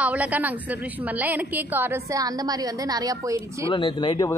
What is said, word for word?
அவ்வளோக்கா நாங்கள் செலிப்ரேஷன் பண்ணல. எனக்கு கேக் ஆர்டர்ஸ் அந்த மாதிரி வந்து நிறையா போயிடுச்சு. நேற்று நைட்டே